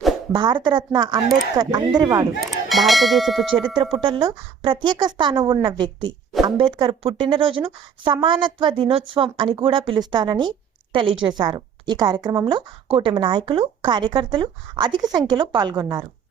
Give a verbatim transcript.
భారతరత్న అంబేద్కర్ అందరివాడు. భారతదేశపు చరిత్ర పుటల్లో ప్రత్యేక స్థానం ఉన్న వ్యక్తి. అంబేద్కర్ పుట్టినరోజును సమానత్వ దినోత్సవం అని కూడా పిలుస్తారని తెలియజేశారు. ఈ కార్యక్రమంలో కూటమి నాయకులు, కార్యకర్తలు అధిక సంఖ్యలో పాల్గొన్నారు.